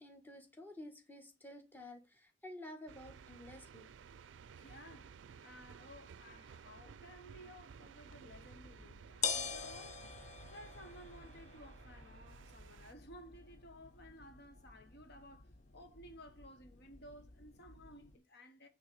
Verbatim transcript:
into stories we still tell and laugh about endlessly. Yeah, uh, oh, and how can we all forget the legendary Winter where someone wanted to open or someone else wanted it to open, others argued about opening or closing windows, and somehow it ended